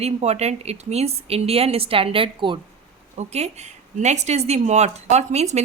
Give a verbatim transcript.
important, it means Indian Standard Code. Okay, next is the moth. Moth means